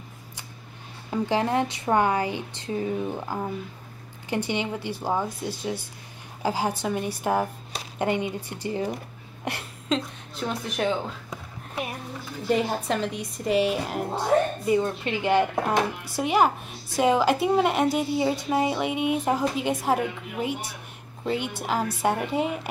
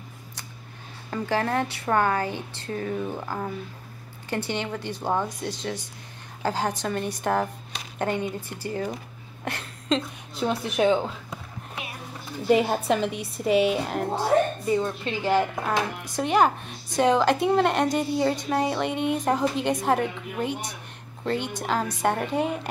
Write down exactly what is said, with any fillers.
I'm gonna try to um, continue with these vlogs. It's just I've had so many stuff that I needed to do. She wants to show. They had some of these today and they were pretty good. Um, so yeah, so I think I'm gonna end it here tonight, ladies. I hope you guys had a great, great um, Saturday.